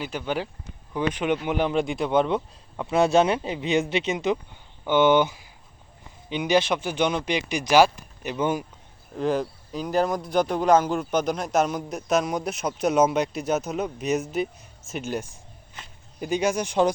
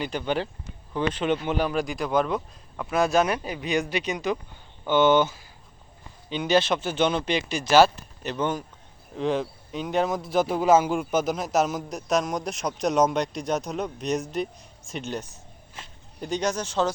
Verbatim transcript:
নিতে পারেন, খুবই সুলভ মূল্যে আমরা দিতে পারবো। আপনারা জানেন এই ভিএসডি কিন্তু ইন্ডিয়ার সবচেয়ে জনপ্রিয় একটি জাত এবং ইন্ডিয়ার মধ্যে যতগুলো আঙ্গুর উৎপাদন হয় তার মধ্যে তার মধ্যে সবচেয়ে লম্বা একটি জাত হলো ভিএসডি সিডলেস। এদিকে আছে